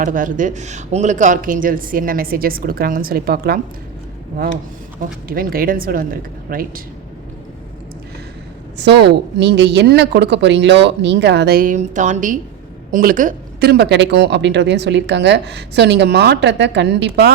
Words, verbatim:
வருது. உங்களுக்கு ஆர்க்ஏஞ்சல்ஸ் என்ன மெசேஜஸ் கொடுக்குறாங்கன்னு சொல்லி பார்க்கலாம். வாவ், ஓ டிவைன் கைடன்ஸோடு வந்திருக்கு. ரைட். ஸோ நீங்கள் என்ன கொடுக்க போகிறீங்களோ நீங்கள் அதையும் தாண்டி உங்களுக்கு திரும்ப கிடைக்கும் அப்படின்றதையும் சொல்லியிருக்காங்க. ஸோ நீங்கள் மாற்றத்தை கண்டிப்பாக